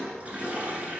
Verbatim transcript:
(no speech)